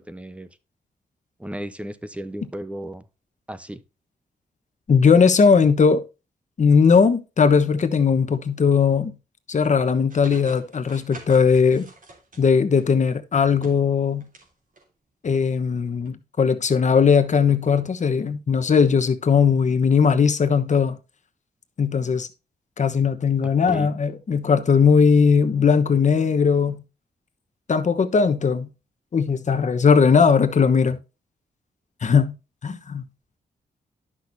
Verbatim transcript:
tener una edición especial de un juego así. Yo en este momento no, tal vez porque tengo un poquito cerrada la mentalidad al respecto de, de, de tener algo em, coleccionable acá en mi cuarto. Sería, no sé, yo soy como muy minimalista con todo. Entonces casi no tengo Ok. nada. Eh, mi cuarto es muy blanco y negro. Tampoco tanto. Uy, está re desordenado ahora que lo miro.